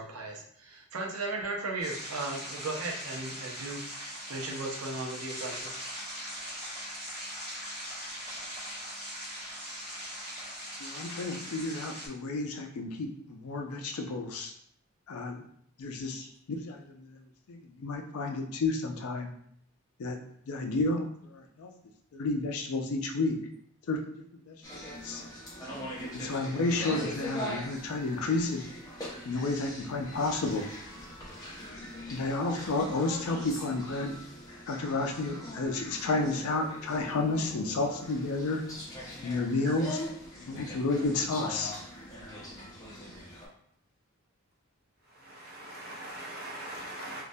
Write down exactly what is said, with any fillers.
bias. Francis, I haven't heard from you. Um, go ahead and, and do mention what's going on with you right now. I'm trying to figure out the ways I can keep more vegetables. Uh, there's this news item that I was thinking, you might find it too sometime, that the ideal for our health is thirty vegetables each week. thirty different vegetables. I don't want to get to so I'm way short of that. I'm going to try to increase it in the ways I can find possible. And I also always tell people, I'm glad Doctor Rashmi is trying this out, try hummus and salsa together in your meals. It's a really good sauce.